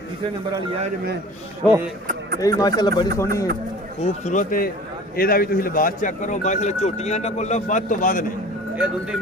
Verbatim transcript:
तीसरे नंबर वाली है जिवें ये भी माशाल्लाह बड़ी सोहनी खूबसूरत है। ਇਹਦਾ ਵੀ ਤੁਸੀਂ ਲਿਬਾਸ ਚੈੱਕ ਕਰੋ, ਮਾਸ਼ਾਅੱਲਾ ਝੋਟੀਆਂ ਇਹਨਾਂ ਕੋਲ ਵੱਧ ਤੋਂ ਵੱਧ ਨੇ। ਇਹ ਦੁੰਦੀ